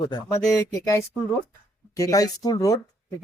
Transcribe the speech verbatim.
আমাদের কেকা school road কেকা school road